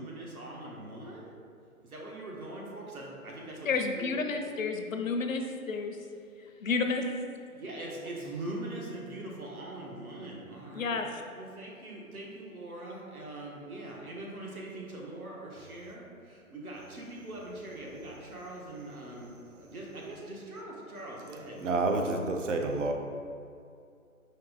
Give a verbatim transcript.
Voluminous on what? Is that what you were going for? Because I, I think that's what there's butamus, there's voluminous, there's butamus. Yeah, it's it's luminous and beautiful all in one. All right. Yes. Well, thank you, thank you, Laura. Um, yeah, anybody want to say anything to Laura or share? We've got two people who haven't shared yet. We got Charles and um, just I guess just Charles. Charles, go ahead. No, I was just gonna say hello.